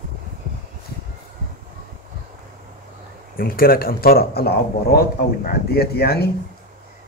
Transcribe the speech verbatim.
يمكنك أن ترى العبارات أو المعديات يعني